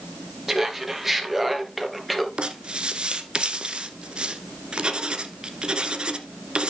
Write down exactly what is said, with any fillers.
Take it easy, I ain't gonna kill.